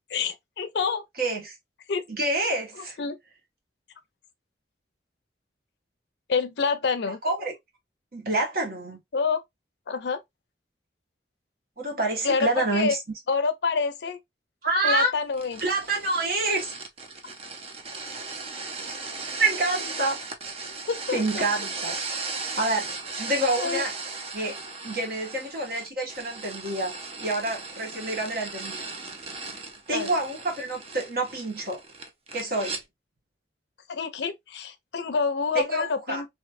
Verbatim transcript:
No. ¿Qué es? ¿Qué es? El plátano. Cobre. Un plátano. Oh, ajá. Oro parece Claro, plátano porque es. oro parece, ¡Ah! plátano es. ¡Plátano es! Me encanta. Me encanta. A ver, yo tengo una que, que me decía mucho cuando era chica y yo no entendía. Y ahora recién de grande la entendí. A Tengo ver. aguja pero no, no pincho. ¿Qué soy? ¿Qué? Tengo aguja, Tengo pero no aguja,